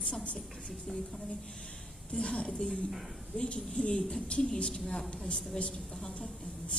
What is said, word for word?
some sectors of the economy. The, the region here continues to outpace the rest of the hunter and the